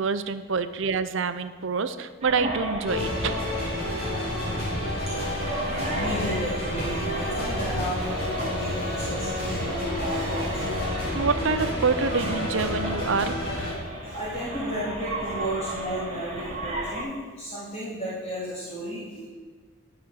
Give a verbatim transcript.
Versed in poetry as I am in prose, but I do enjoy it. What kind of poetry do you enjoy when you are? I tend to gravitate towards more narrative poetry, something that tells a story